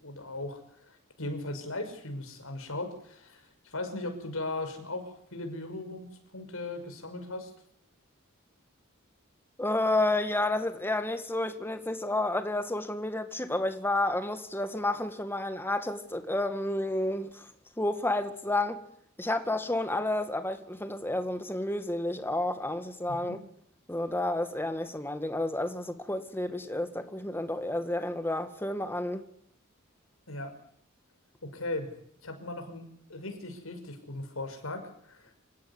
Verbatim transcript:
oder auch gegebenenfalls Livestreams anschaut. Ich weiß nicht, ob du da schon auch viele Berührungspunkte gesammelt hast. Äh, ja, das ist jetzt eher nicht so. Ich bin jetzt nicht so der Social-Media-Typ, aber ich war, musste das machen für meinen Artist-Profile ähm, sozusagen. Ich habe das schon alles, aber ich finde das eher so ein bisschen mühselig auch, muss ich sagen. So, da ist eher nicht so mein Ding. Also alles, was so kurzlebig ist, da gucke ich mir dann doch eher Serien oder Filme an. Ja, okay. Ich habe mal noch einen richtig, richtig guten Vorschlag.